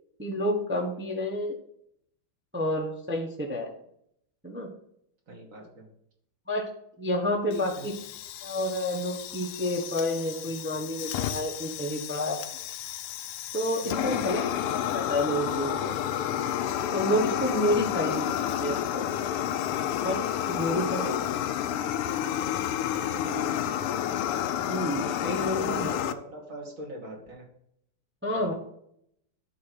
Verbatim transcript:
कि लोग कम पी रहे हैं और सही से रह रहे हैं, है ना। सही बात है। बट यहाँ पे बाकी क्या हो रहा है, लोग पी के पड़े हैं, कोई नाली में पड़ा है, कोई कहीं पड़ा है, तो इसमें गलत रहता है लोगों को। तो लोग इसको मेरी साइड मेरी साइड कई लोग अपना फर्ज तो निभाते हैं। हाँ